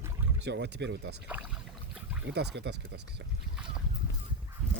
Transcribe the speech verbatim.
Все, вот теперь вытаскивай. Вытаскивай, вытаскивай, вытаскивай. Все.